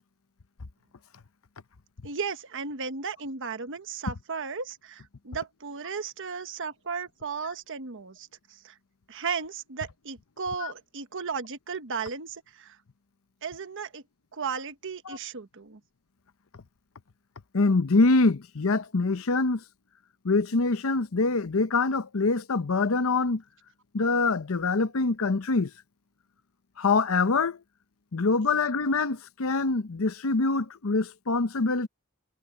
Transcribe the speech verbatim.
Yes, and when the environment suffers, the poorest uh, suffer first and most. Hence, the eco ecological balance is in the equality issue too. Indeed, yet nations, rich nations, they, they kind of place the burden on the developing countries. However, global agreements can distribute responsibility